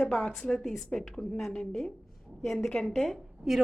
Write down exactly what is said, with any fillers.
బాక్స్లో తీసి పెట్టుకుంటున్నానండి. ఎందుకంటే ఈరోజు